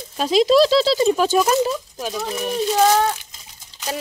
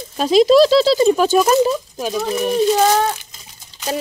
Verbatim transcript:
Kasih tuh, tuh, tuh, tuh di pojokan tuh. Tuh ada burung. Oh, iya.